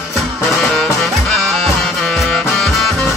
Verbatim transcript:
(no speech)